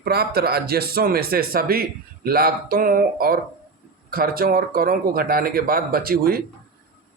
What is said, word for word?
प्राप्त राजस्वों में से सभी लागतों और खर्चों और करों को घटाने के बाद बची हुई